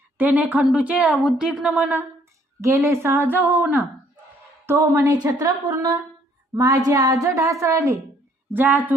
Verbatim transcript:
तेने खंडूचे उद्विग्न मन गेले सहज होऊन. तो म्हणे छत्रपूर्ण माझे आज ढासळले, ज्या